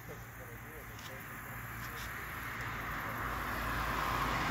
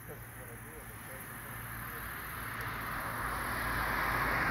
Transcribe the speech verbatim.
That's what I do.